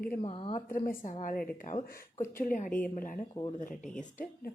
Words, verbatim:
എങ്കിൽ മാത്രമേ സവാള എടുക്കാവൂ. കൊച്ചുള്ളി ആഡ് ചെയ്യുമ്പോഴാണ് കൂടുതൽ ടേസ്റ്റ്.